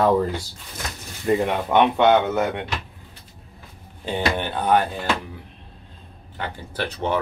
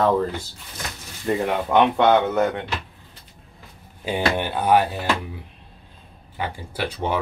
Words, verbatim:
Hours big enough. I'm five eleven and I am I can touch water.